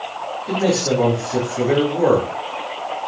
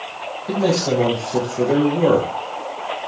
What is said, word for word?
It makes them unfit for their work.